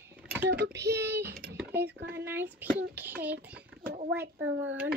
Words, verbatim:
So up here, it's got a nice pink cake with a white balloon.